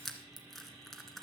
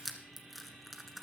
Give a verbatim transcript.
(no speech)